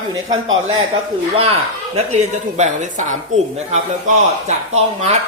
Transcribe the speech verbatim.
อยู่ในขั้นตอนแรกก็คือว่านักเรียนจะถูกแบ่งออกเป็นสามกลุ่มนะครับแล้วก็จะต้องมัด